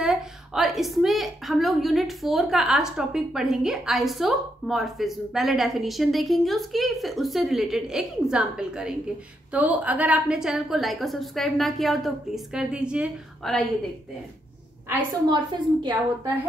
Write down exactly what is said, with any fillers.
है और इसमें हम लोग यूनिट फोर का आज टॉपिक पढ़ेंगे आइसोमॉर्फिज्म। पहले डेफिनेशन देखेंगे उसकी, फिर उससे रिलेटेड एक एग्जाम्पल करेंगे। तो अगर आपने चैनल को लाइक और सब्सक्राइब ना किया हो तो प्लीज कर दीजिए और आइए देखते हैं आइसोमॉर्फिज्म क्या होता है।